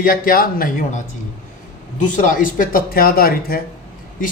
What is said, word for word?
या क्या नहीं होना चाहिए। दूसरा, इस पे तथ्य आधारित है, इस